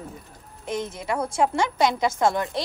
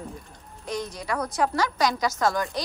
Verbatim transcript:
এই যে এটা হচ্ছে আপনার প্যান্ট কাট সালোয়ার।